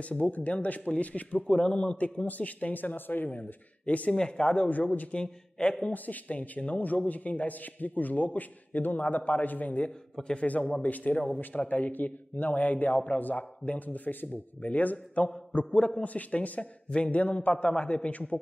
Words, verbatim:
Facebook dentro das políticas, procurando manter consistência nas suas vendas. Esse mercado é o jogo de quem é consistente, não o jogo de quem dá esses picos loucos e do nada para de vender porque fez alguma besteira, alguma estratégia que não é a ideal para usar dentro do Facebook, beleza? Então, procura consistência, vendendo num patamar de repente um pouco